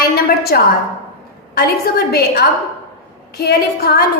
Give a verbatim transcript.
line number चार, अलिफ ज़बर बे अब, खे अलिफ खान